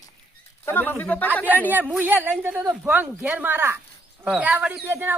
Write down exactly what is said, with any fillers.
તમારા mummy papa આ બેન યાર હું યાર લઈને જતો તો ભંગ ઘેર મારા ત્યાં વળી બે જણા